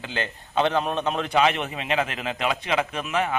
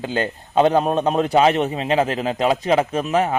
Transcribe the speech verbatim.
ല്ലേ അവർ നമ്മൾ നമ്മളൊരു ചായ ചോദിക്കുമ്പോൾ എങ്ങനെ തരുന്നത്? തിളച്ച് കിടക്കുന്ന